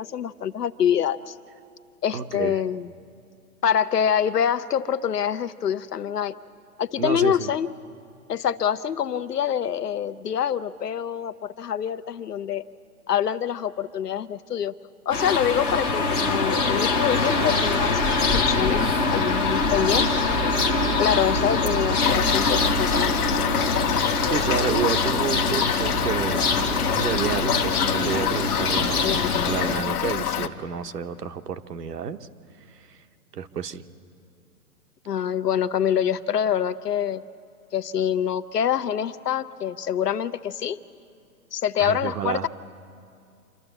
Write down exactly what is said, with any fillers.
hacen bastantes actividades. Este, okay. Para que ahí veas qué oportunidades de estudios también hay. Aquí también no, sí, hacen, sí. exacto, hacen como un día de eh, día europeo a puertas abiertas en donde hablan de las oportunidades de estudio. O sea, lo digo para que claro, o sea, que sí, claro, yo tengo un curso que de diálogo y si él conoce otras oportunidades, entonces pues sí. Ay, bueno, Camilo, yo espero de verdad que, que si no quedas en esta, que seguramente que sí, se te abran las puertas